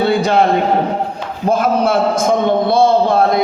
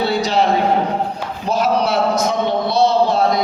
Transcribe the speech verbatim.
রিজালিকুম মুহাম্মদ সাল্লাল্লাহু